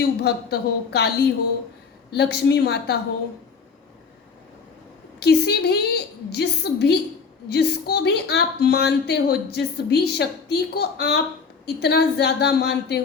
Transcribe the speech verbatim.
शिव भक्त हो, काली हो, लक्ष्मी माता हो, किसी भी जिस भी जिसको भी आप मानते हो, जिस भी शक्ति को आप इतना ज़्यादा मानते हो,